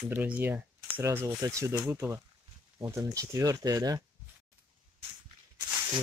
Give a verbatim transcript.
друзья, сразу вот отсюда выпало. Вот она четвертая, да?